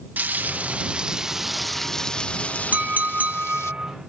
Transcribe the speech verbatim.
(no speech)